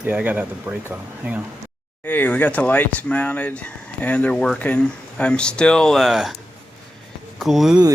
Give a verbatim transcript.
Yeah, I gotta have the brake on. Hang on. Hey, we got the lights mounted and they're working. I'm still uh, glued